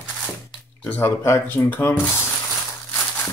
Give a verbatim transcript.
This is how the packaging comes.